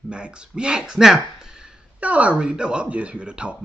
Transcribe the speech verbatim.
Max Reacts. Now, y'all already know I'm just here to talk